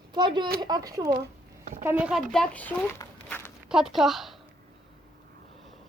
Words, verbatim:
Pas de action, hein. Caméra d'action quatre K.